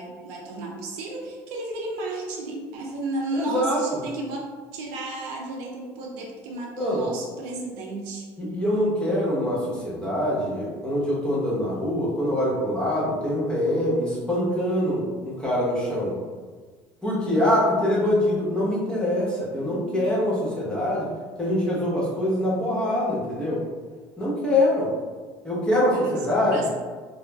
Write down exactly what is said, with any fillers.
vai tornar possível que ele vire mártir. Nossa, tem que tirar a direita do poder porque matou o nosso presidente. E, e eu não quero uma sociedade onde eu estou andando na rua, quando eu olho para o lado, tem um P M espancando um cara no chão. Por quê? Ah, porque ele é bandido. Não me interessa. Eu não quero uma sociedade que a gente resolva as coisas na porrada, entendeu? Não quero. Eu quero uma sociedade